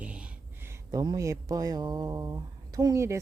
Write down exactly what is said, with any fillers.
너무 예뻐요. 통일의